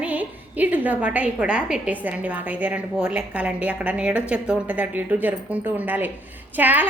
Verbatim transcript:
వీటితో పాటు అవి కూడా పెట్టేశారండి. మాకైతే రెండు బోర్లు ఎక్కాలండి. అక్కడ నీడ చెప్తూ ఉంటుంది, అటు ఇటు జరుపుకుంటూ ఉండాలి. చాలా